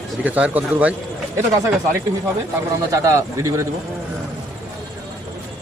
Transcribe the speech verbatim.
এদিকে চায়ের কত দূর ভাই? এটা কাছাকাছি, আরেকটু হিট হবে, তারপর আমরা চাটা রেডি করে দেবো।